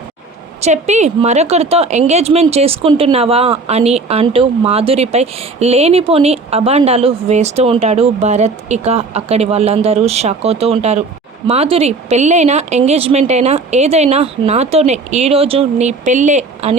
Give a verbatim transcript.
చెప్పి మరొకరితో ఎంగేజ్మెంట్ చేసుకుంటున్నావా అని అంటూ మాధురిపై లేనిపోని అబాండాలు వేస్తూ ఉంటాడు భరత్. ఇక అక్కడి వాళ్ళందరూ షాక్ అవుతూ ఉంటారు. మాధురి, పెళ్ళైనా ఎంగేజ్మెంట్ అయినా ఏదైనా నాతోనే, ఈరోజు నీ పెళ్ళే అని